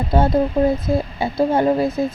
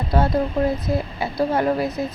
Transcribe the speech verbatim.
এত আদর করেছে, এত ভালোবেসেছে।